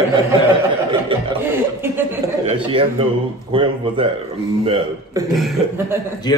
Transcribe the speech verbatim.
Yeah, she has no cuernos, what's that? No.